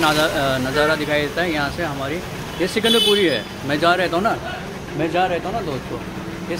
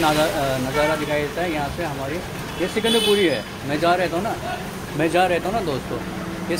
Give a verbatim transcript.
नज़ारा दिखाई देता है यहाँ से हमारी। ये सिकंदरपुरी है, मैं जा रहता हूँ ना मैं जा रहता हूँ ना दोस्तों, ये